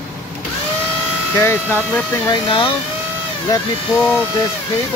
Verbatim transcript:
Okay, it's not lifting right now. Let me pull this cable.